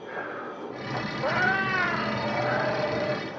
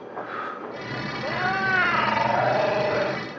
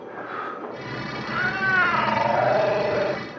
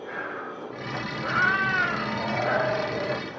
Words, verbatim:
(no speech)